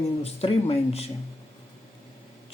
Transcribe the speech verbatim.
мінус три менше.